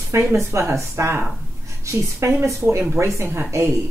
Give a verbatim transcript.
famous for her style. She's famous for embracing her age.